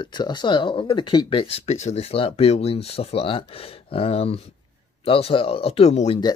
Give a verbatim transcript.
But uh, I say I'm going to keep bits bits of this like buildings, stuff like that. Um, I'll say I'll do a more in-depth